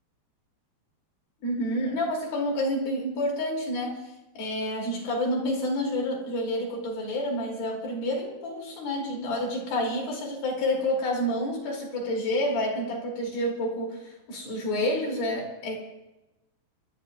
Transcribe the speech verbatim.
Uhum. Não, você falou uma coisa im- importante, né? É, a gente acaba não pensando na joelho- joelheira e cotoveleira, mas é o primeiro impulso, né? De, na hora de cair, você vai querer colocar as mãos para se proteger, vai tentar proteger um pouco os, os joelhos. É, é